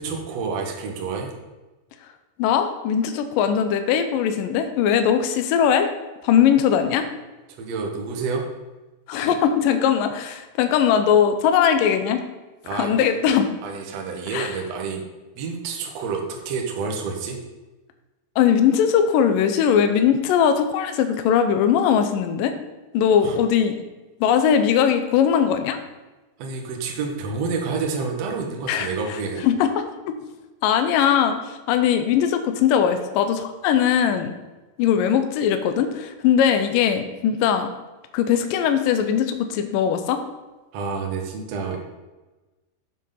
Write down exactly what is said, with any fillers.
초코 아이스크림 좋아해? 나? 민트 초코 완전 내 페이보릿인데? 왜? 너 혹시 싫어해? 반민초 다냐? 저기요, 누구세요? 잠깐만, 잠깐만, 너 차단할게겠냐? 안 아, 되겠다. 아니, 자, 나 이해가 안 돼. 아니, 민트 초코를 어떻게 좋아할 수가 있지? 아니, 민트 초코를 왜 싫어? 왜 민트와 초콜릿의 그 결합이 얼마나 맛있는데? 너 어디 맛에 미각이 고장난 거 아니야? 아니, 그 지금 병원에 가야 될 사람은 따로 있는 것 같아, 내가 보기에는. 아니야. 아니, 민트 초코 진짜 맛있어. 나도 처음에는 이걸 왜 먹지? 이랬거든? 근데 이게 진짜 그 베스킨라빈스에서 민트 초코칩 먹어봤어? 아, 네, 진짜